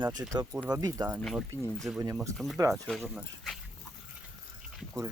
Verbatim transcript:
Inaczej to kurwa bida, nie ma pieniędzy, bo nie ma skąd brać, rozumiesz? Kurwa.